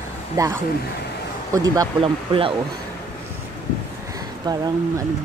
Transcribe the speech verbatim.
dahon. O diba pulang-pula oh. Parang ano